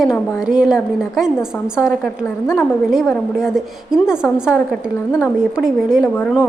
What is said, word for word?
நம்ம அறியலை அப்படின்னாக்கா இந்த சம்சாரக்கட்டிலேருந்து நம்ம வெளியே வர முடியாது. இந்த சம்சாரக்கட்டிலேருந்து நம்ம எப்படி வெளியில் வரணும்